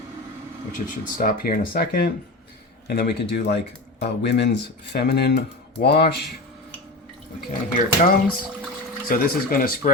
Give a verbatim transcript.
which it should stop here in a second. And then we can do like a women's feminine wash. Okay, here it comes. So this is going to spread